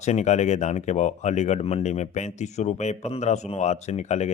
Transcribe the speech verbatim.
से निकाले गए धान के भाव अलीगढ़ मंडी में पैंतीस सौ रुपये, पंद्रह सौ आज से निकाले गए